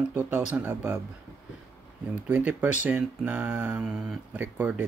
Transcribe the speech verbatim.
two thousand above, yung twenty percent ng recorded